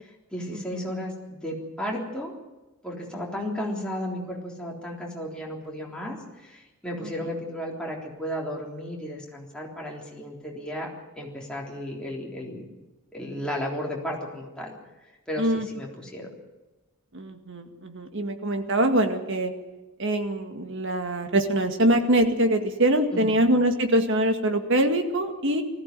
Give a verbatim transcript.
dieciséis horas de parto, porque estaba tan cansada, mi cuerpo estaba tan cansado que ya no podía más. Me pusieron Okey. epidural para que pueda dormir y descansar para el siguiente día empezar el el el el la labor de parto como tal. Pero sí, sí me Ujú. pusieron. Ujú, ujú. Y me comentabas, bueno, que en la resonancia magnética que te hicieron, Ujú. tenías una situación en el suelo pélvico y